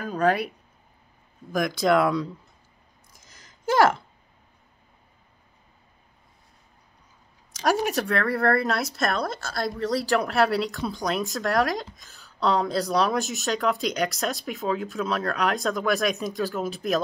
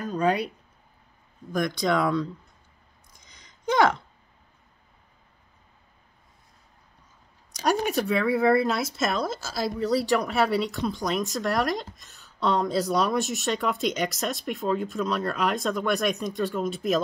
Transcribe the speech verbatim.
right? But, um, yeah. I think it's a very, very nice palette. I really don't have any complaints about it. Um, as long as you shake off the excess before you put them on your eyes. Otherwise, I think there's going to be a